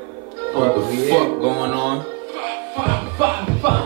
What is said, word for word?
What the fuck going on?